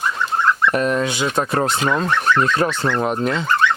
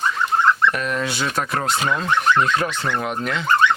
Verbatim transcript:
e, że tak rosną. Niech rosną ładnie.